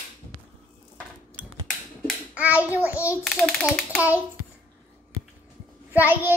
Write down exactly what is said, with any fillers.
Are you eating your pancakes? Try it.